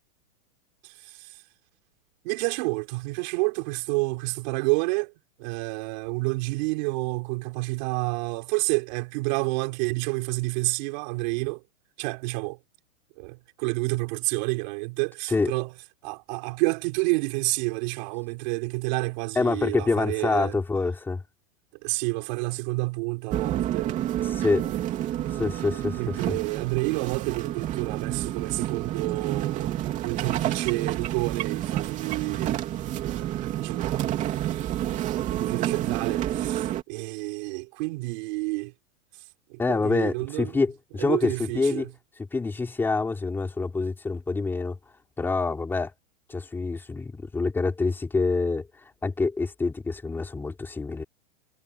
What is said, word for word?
Mi piace molto, mi piace molto questo, questo paragone, eh, un longilineo con capacità, forse è più bravo anche, diciamo, in fase difensiva, Andreino, cioè, diciamo, eh, con le dovute proporzioni, chiaramente, Sì, però ha, ha- ha più attitudine difensiva, diciamo, mentre De Ketelare eh, ma quasi perché è va a più avanzato fare, forse. sì, va a fare la seconda punta a volte. Sì, sì, sì, sì, sì, sì. Mentre Andreino a volte viene addirittura messo come secondo, come diciamo, vice Lugone in fase di, eh, diciamo, di difesa centrale. E quindi, e Eh, quindi vabbè, non- sui non- piedi, è diciamo molto che sui piedi, difficile. sui piedi ci siamo, secondo me sulla posizione un po' di meno, però vabbè, cioè sui- sui- sulle caratteristiche anche estetiche, secondo me sono molto simili.